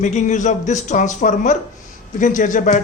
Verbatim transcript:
Making use of this transformer, we can charge a battery.